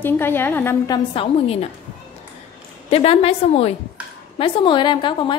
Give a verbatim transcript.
Chính có giá là năm trăm sáu mươi nghìn ạ. Tiếp đến máy số mười. Máy số mười ở đây em có con máy